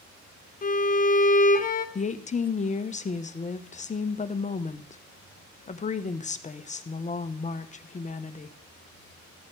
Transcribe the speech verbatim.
The eighteen years he has lived seem but a moment, a breathing space in the long march of humanity.